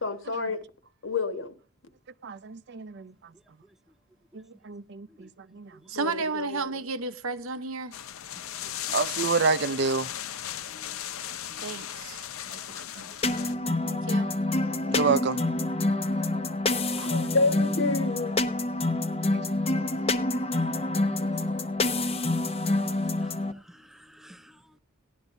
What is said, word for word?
So I'm sorry, William. Mister Claus, I'm staying in the room with Boston. If you need anything, please let me know. Somebody want to help me get new friends on here? I'll see what I can do. Thanks. Thank you. You're welcome.